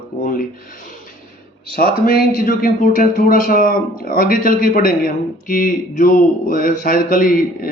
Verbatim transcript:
Only. साथ में इन चीज़ों की इम्पोर्टेंस थोड़ा सा आगे चल के पढ़ेंगे हम कि जो शायद कल ही